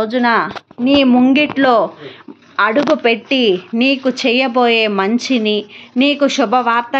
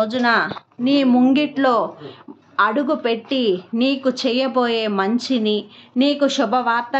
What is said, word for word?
రోజున నీ ముంగిట్లో అడుగు పెట్టి నీకు చేయబోయే మంచిని, నీకు శుభవార్త